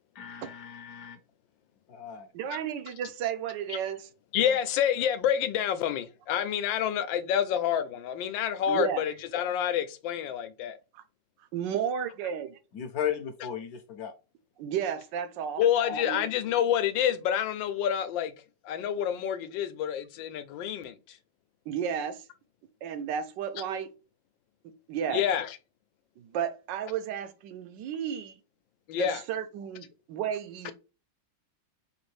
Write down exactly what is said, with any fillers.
Right. Do I need to just say what it is? Yeah, say yeah. Break it down for me. I mean, I don't know. I, that was a hard one. I mean, not hard, yeah. but it just I don't know how to explain it like that. Mortgage. You've heard it before. You just forgot. Yes, that's all. Well, I just I just know what it is, but I don't know what I like. I know what a mortgage is, but it's an agreement. Yes, and that's what like. Yeah. Yeah. But I was asking ye yeah. a certain way ye